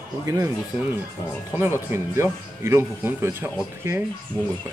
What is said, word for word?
여기는 무슨 어, 터널 같은 게 있는데요. 이런 부분은 도대체 어떻게 모은 걸까요?